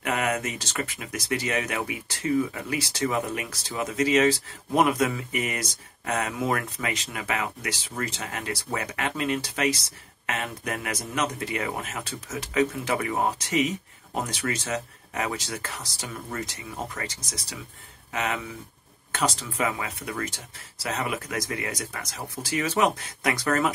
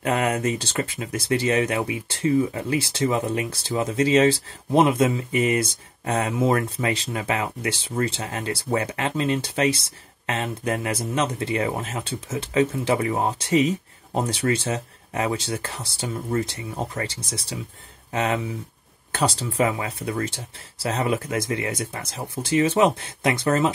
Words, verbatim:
uh, the description of this video, there will be two, at least two other links to other videos. One of them is uh, more information about this router and its web admin interface, and then there's another video on how to put OpenWRT on this router, uh, which is a custom routing operating system, um, custom firmware for the router. So have a look at those videos if that's helpful to you as well. Thanks very much.